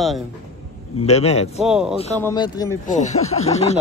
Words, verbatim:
באמת? פה, עוד כמה מטרים מפה.